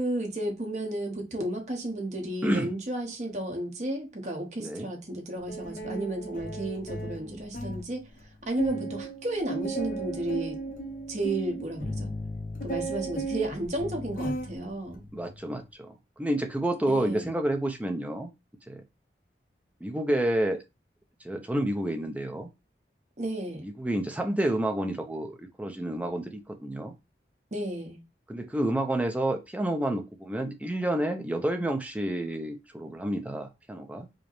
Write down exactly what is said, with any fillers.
그 이제 보면은 보통 음악 하신 분들이 연주하시던지, 그러니까 오케스트라 네. 같은 데 들어가셔가지고 아니면 정말 개인적으로 연주를 하시던지, 아니면 보통 학교에 남으시는 분들이 제일 뭐라 그러죠? 그 말씀하신 것처럼 제일 안정적인 것 같아요. 맞죠, 맞죠. 근데 이제 그것도 이제 네. 생각을 해 보시면요. 이제 미국에 저 저는 미국에 있는데요. 네. 미국에 인제 삼 대 음악원이라고 일컬어지는 음악원들이 있거든요. 네. 근데 그 음악원에서 피아노만 놓고 보면 일 년에 여덟 명씩 졸업을 합니다, 피아노가.